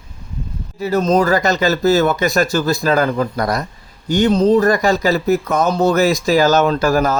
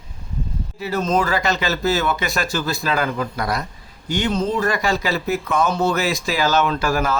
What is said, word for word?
మూడు రకాలు కలిపి ఒకేసారి చూపిస్తున్నాడు అనుకుంటున్నారా? ఈ మూడు రకాలు కలిపి కాంబోగా ఇస్తే ఎలా ఉంటుందని